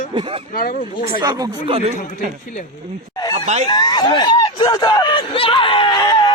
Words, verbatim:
Starbucks ka din. Abay.